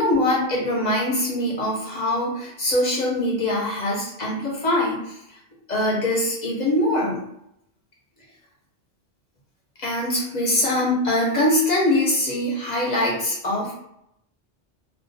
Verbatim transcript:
know what? It reminds me of how social media has amplified uh, this even more. And we some uh, constantly see highlights of